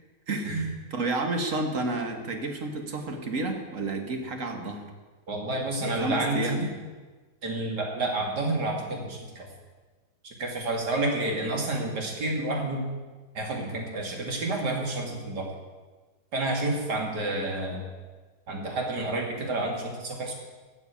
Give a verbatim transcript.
طب يا عم الشنطة، أنا أنت هتجيب شنطة سفر كبيرة ولا هتجيب حاجة على الظهر؟ والله بص انا اللي خمس أيام. عندي ال... لا على الظهر اعتقد مش هتكفي. مش هتكفي خالص، هقول لك ليه. لان اصلا البشكير لوحده هياخد مكان كبير. البشكير لوحده هياخد شنطه الظهر. فانا هشوف عند عند حد من قرايبي كده لو عنده شنطه سفر